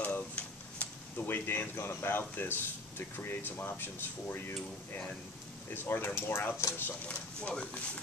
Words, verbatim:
of the way Dan's gone about this to create some options for you, and is are there more out there somewhere? Well, it, it,